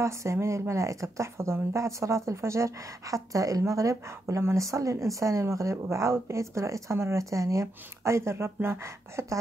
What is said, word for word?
خاصة من الملائكة بتحفظه من بعد صلاة الفجر حتى المغرب، ولما نصلي الإنسان المغرب وبعاود بعيد قراءتها مرة تانية أيضا ربنا بحط